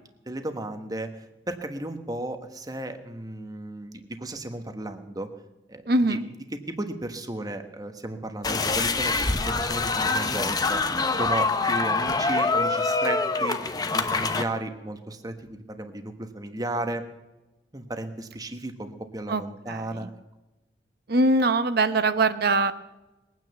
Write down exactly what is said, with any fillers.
delle domande per capire un po' se mhmm, di di cosa stiamo parlando. Ehm, quindi Mh-mh. di che tipo di persone, uhm, stiamo parlando? Cioè quali sono le persone che sono coinvolte? Sono più amici, amici stretti, più familiari, molto stretti, quindi parliamo di nucleo familiare, un parente specifico un po' più alla lontana, Okay. ecco. Mhmm, no, vabbè, allora guarda